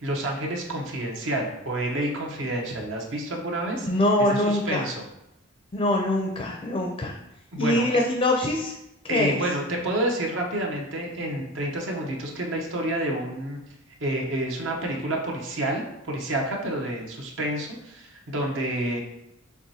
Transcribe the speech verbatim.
Los Ángeles Confidencial o L A Confidential, ¿la has visto alguna vez? No, es de nunca. Suspenso. No, nunca, nunca. Bueno, ¿y la sinopsis qué eh, es? Bueno, te puedo decir rápidamente en treinta segunditos que es la historia de un... Eh, es una película policial, policíaca, pero de suspenso, donde